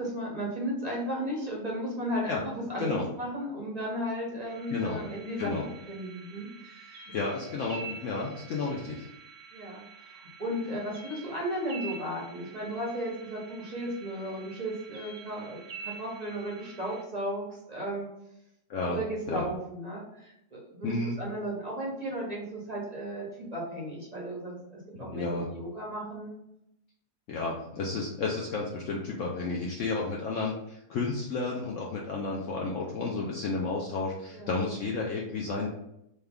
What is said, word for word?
Dass man man findet's einfach nicht und dann muss man halt Ja, einfach was anderes genau. machen, um dann halt, ähm, Genau, äh, die Sachen genau. zu finden. Mhm. Das Ja, ist genau ja, ist genau richtig. Ja. Und, äh, was würdest du anderen denn so raten? Ich meine, du hast ja jetzt gesagt, du schälst Möhren, du schälst, äh, Ka Kartoffeln oder du staubsaugst, ähm, oder Ja, gehst ja. laufen, ne? Äh, würdest du das Mhm. anderen Leuten auch empfehlen oder denkst du, es ist halt, äh, typabhängig, weil du gesagt hast, es gibt auch Menschen, Ja. die Yoga machen? Ja, es ist es ist ganz bestimmt typabhängig. Ich stehe auch mit anderen Künstlern und auch mit anderen, vor allem Autoren, so 'n bisschen im Austausch. Da Ja. muss jeder irgendwie sein